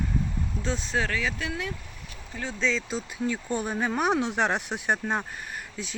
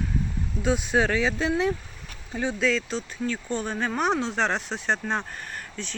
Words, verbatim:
до середини. Людей тут ніколи нема. Ну, зараз ось одна